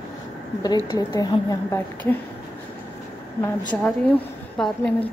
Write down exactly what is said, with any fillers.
Break लेते हैं हम यहाँ बैठ के। मैं अब जा रही हूँ, बाद में मिलते हैं।